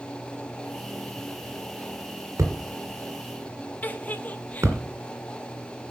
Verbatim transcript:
(no speech)